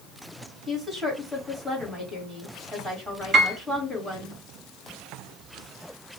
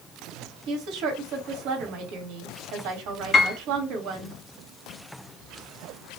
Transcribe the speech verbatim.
Use the shortness of this letter, my dear niece, as I shall write a much longer one.